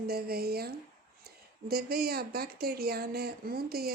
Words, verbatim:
Deveia. Deveia bacteriane mund të